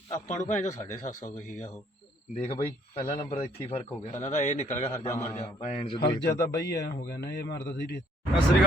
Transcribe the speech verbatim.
ਆਪਾਂ ਨੂੰ ਭੈਣ ਚੋ ਸਾਢੇ ਸੱਤ ਸੌ ਕਹੀ ਗਿਆ ਉਹ। ਦੇਖ ਬਈ ਪਹਿਲਾ ਨੰਬਰ ਇੱਥੇ ਹੀ ਫਰਕ ਹੋ ਗਿਆ, ਪਹਿਲਾਂ ਤਾਂ ਇਹ ਨਿਕਲ ਗਿਆ ਹਰਜਾ ਮਰ ਜਾ ਭੈਣ ਚੋ। ਹਰਜਾ ਤਾਂ ਬਈ ਐ ਹੋ ਗਿਆ ਨਾ, ਇਹ ਮਾਰਦਾ ਸੀ।